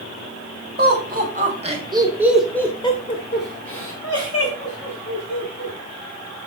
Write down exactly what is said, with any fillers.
(no speech)